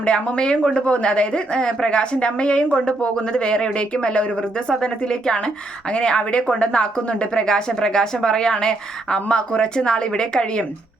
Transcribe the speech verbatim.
നമ്മുടെ അമ്മമ്മയെയും കൊണ്ടുപോകുന്നത്, അതായത് പ്രകാശന്റെ അമ്മയെയും കൊണ്ടുപോകുന്നത് വേറെ എവിടേക്കും അല്ല, ഒരു വൃദ്ധസദനത്തിലേക്കാണ്. അങ്ങനെ അവിടെ കൊണ്ടുവന്നാക്കുന്നുണ്ട് പ്രകാശൻ. പ്രകാശൻ പറയാണ്, അമ്മ കുറച്ചു നാൾ ഇവിടെ കഴിയും,